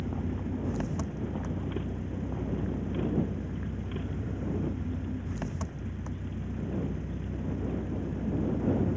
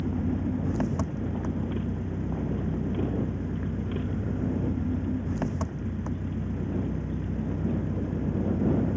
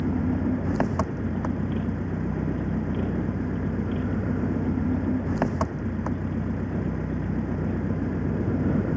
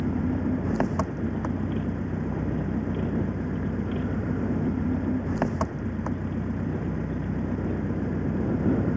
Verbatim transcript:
(no speech)